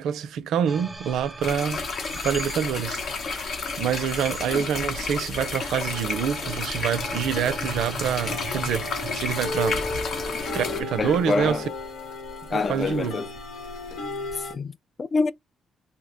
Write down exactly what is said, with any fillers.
classificar um lá para para Libertadores. Mas eu já, aí eu já não sei se vai para a fase de grupos ou se vai direto já para, quer dizer, se ele vai para Libertadores, né? Ou se ah, fase de grupos.